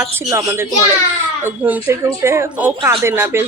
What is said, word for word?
ছিল আমাদের ঘরে, ঘুম থেকে উঠে ও কাঁদে না, বেশ